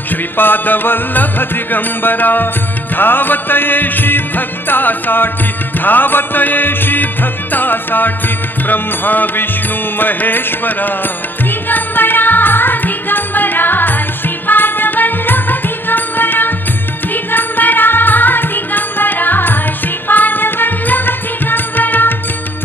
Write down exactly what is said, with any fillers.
श्रीपादवल्लभ दिगंबरा धावत येशी भक्तासाठी धावत येशी भक्तासाठी ब्रह्मा विष्णू महेश्वरा दिगंबरा दिगंबरा श्रीपादवल्लभ दिगंबरा दिगंबरा दिगंबरा श्रीपादवल्लभ दिगंबरा